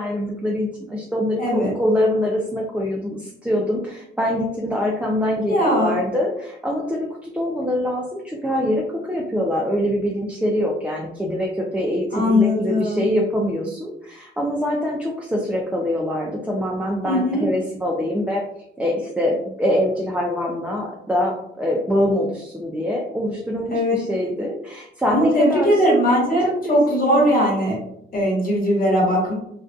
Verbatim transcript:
ayrıldıkları için işte onları evet. kollarımın arasına koyuyordum, ısıtıyordum. Ben gittiğimde arkamdan geliyorlardı. Ya. Ama tabii kutuda olmaları lazım çünkü her yere kaka yapıyorlar. Öyle bir bilinçleri yok yani kedi ve köpeği eğitebilmek gibi bir şey yapamıyorsun. Ama zaten çok kısa süre kalıyorlardı. Tamamen ben Hı-hı. hevesimi alayım ve e, işte e, evcil hayvanla da e, bağım oluşsun diye oluşturulmuş evet. bir şeydi. Sen de tebrik ederim. Bence çok zor yani e, civcivlere bakım.